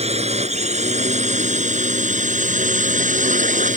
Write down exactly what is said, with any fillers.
(no speech)